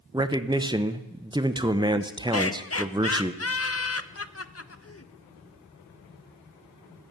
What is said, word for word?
Recognition given to a man's talent or virtue.